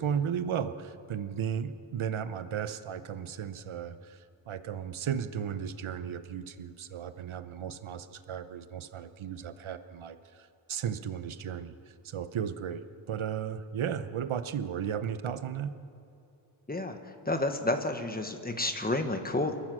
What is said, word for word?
Going really well. Been being been at my best like um since uh like um since doing this journey of YouTube. So I've been having the most amount of subscribers, most amount of views I've had in like since doing this journey. So it feels great. But uh yeah, what about you? Or do you have any thoughts on that? Yeah, no, that's that's actually just extremely cool.